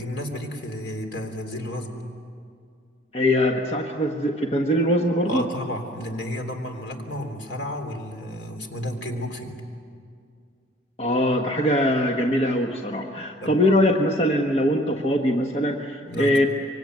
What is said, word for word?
مناسبة ليك في ت- تنزيل الوزن. هي بتساعد في تنزيل في تنزيل الوزن اه برضو. طبعا، لان هي ضمن الملاكمة والمصارعة وال واسمه ده والكيك بوكسنج. اه، ده حاجة جميلة أوي بصراحة. طب ايه رأيك مثلا لو انت فاضي مثلا، آه،